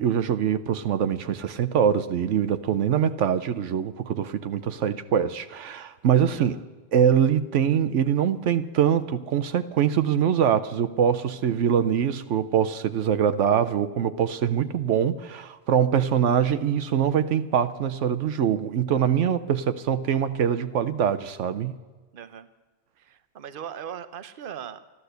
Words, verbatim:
Eu já joguei aproximadamente umas sessenta horas dele e eu ainda tô nem na metade do jogo porque eu tô feito muita side quest. Mas assim, ele tem, ele não tem tanto consequência dos meus atos. Eu posso ser vilanesco, eu posso ser desagradável, ou como eu posso ser muito bom para um personagem e isso não vai ter impacto na história do jogo. Então, na minha percepção, tem uma queda de qualidade, sabe? Aham. Ah, mas eu, eu acho que a,